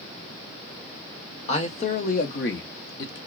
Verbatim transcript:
I thoroughly agree. It